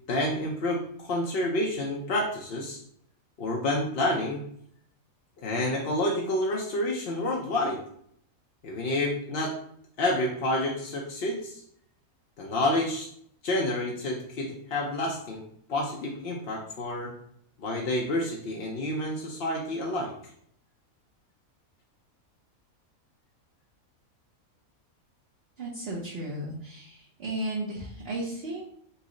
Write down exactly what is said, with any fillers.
then improve conservation practices, urban planning, and ecological restoration worldwide. Even if not every project succeeds, the knowledge generated could have lasting positive impact for biodiversity and human society alike. That's so true. And I think